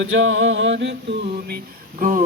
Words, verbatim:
জান তুমি গো।